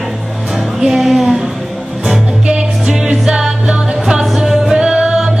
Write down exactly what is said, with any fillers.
Yeah, gangsters are blown across the room.